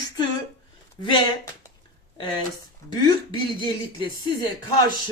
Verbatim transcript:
güçlü ve e, büyük bilgelikle size karşı